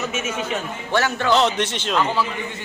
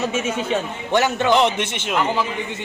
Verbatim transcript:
Magdidesisyon. Walang draw. Oh, desisyon. Ako magdidesisyon.